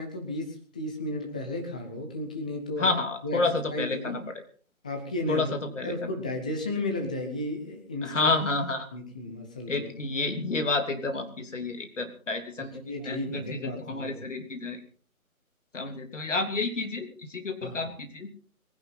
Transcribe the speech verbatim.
तो बीस तीस मिनट पहले खा लो, क्योंकि नहीं तो हाँ, हाँ, वो थोड़ा-सा तो पहले एक्सरसाइज खाना पड़ेगा। आपकी थोड़ा-सा तो एनर्जी पहले उसको खाना डाइजेशन में लग जाएगी हाँ, इंस्टेंट हाँ, हाँ। मीटिंग मसल एक जो ये ये बात एकदम आपकी सही है, एकदम डाइजेशन में भी ये ठीक है, एनर्जी फिर जब बात हमारे बताई। शरीर की जाएगी। समझे? तो आप यही कीजिए, इसी के ऊपर काम हाँ, कीजिए।